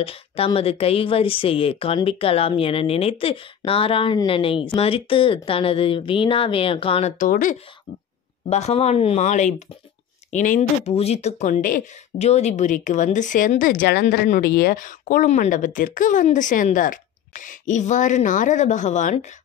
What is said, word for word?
தமது கைவரிசையை காண்பிக்கலாம் என நினைத்து நாராயணனை ஸ்மரித்து தனது வீணா கானத்தோடு பகவான் மாலை இணைந்து பூஜித்து கொண்டே ஜோதிபுரிக்கு வந்து சேர்ந்து ஜலந்தரனுடைய கொலு மண்டபத்திற்கு வந்து சேர்ந்தார். இவ்வாறு நாரத பகவான்